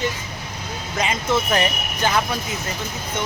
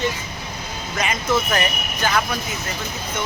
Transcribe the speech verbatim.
brand तोच आहे, चहा पण तीच आहे, पण ती चव